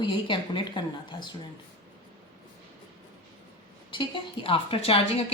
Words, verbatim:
तो यही कैलकुलेट करना था स्टूडेंट, ठीक है। ये आफ्टर चार्जिंग